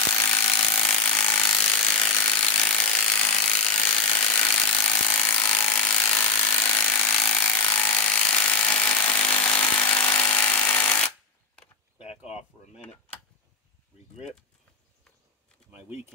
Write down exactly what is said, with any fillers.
Back off for a minute, regrip my weekend.